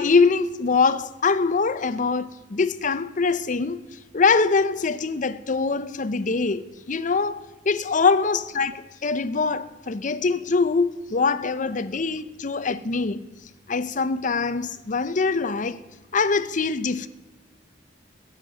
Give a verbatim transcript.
Evening walks are more about decompressing rather than setting the tone for the day. You know, it's almost like a reward for getting through whatever the day threw at me. I sometimes wonder like I would feel different